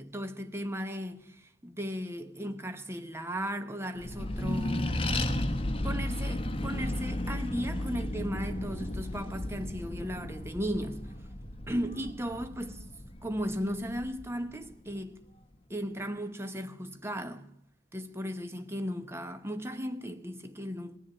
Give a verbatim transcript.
todo este tema de, de encarcelar o darles otro, ponerse, ponerse al día con el tema de todos estos papas que han sido violadores de niños. Y todos, pues, como eso no se había visto antes, eh, entra mucho a ser juzgado. Entonces por eso dicen que nunca, mucha gente dice que él no,